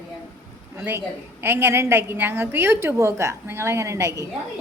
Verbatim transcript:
എങ്ങനെ ഉണ്ടാക്കി? ഞങ്ങൾക്ക് യൂട്യൂബ് നോക്കാം. നിങ്ങൾ എങ്ങനെ ഉണ്ടാക്കി?